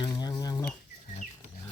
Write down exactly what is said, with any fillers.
ยังยังยังเนาะ